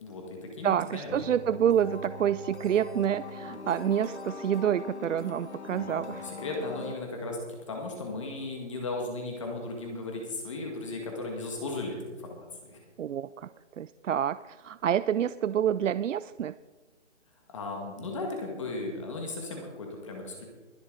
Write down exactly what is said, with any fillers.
Вот, и такие вот Так, и что же это было за такое секретное, а, место с едой, которое он вам показал? Секретно оно именно как раз таки потому, что мы не должны никому другим говорить из своих друзей, которые не заслужили этой информации. О, как, то есть так. А это место было для местных? Ам, ну да, это как бы, оно не совсем какое-то прям эксклю